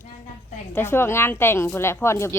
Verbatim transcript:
แต่ช่วงงานแต่งพุ่นแหละพรหยุบ